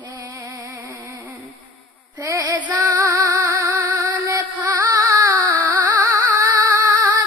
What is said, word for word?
Faizan